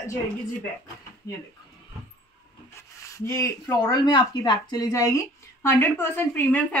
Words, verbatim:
जाएगी जी बैक, ये देखो ये फ्लोरल में आपकी बैक चली जाएगी। Hundred percent premium